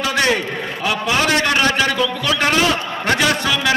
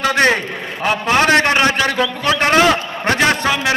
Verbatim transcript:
ఆ పాలేగారు రాజ్యానికి ఒప్పుకుంటారా? ప్రజాస్వామ్య